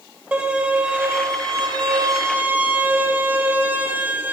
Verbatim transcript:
(no speech)